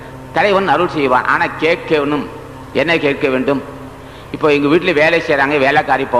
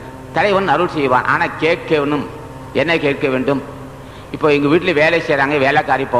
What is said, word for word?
தலைவன் அருள் செய்வான். ஆனால் கேட்கணும். என்ன கேட்க வேண்டும்? இப்போ எங்கள் வீட்டில் வேலை செய்கிறாங்க, வேலைக்காரி